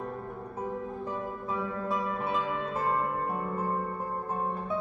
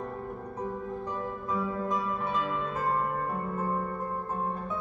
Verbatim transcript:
(no speech)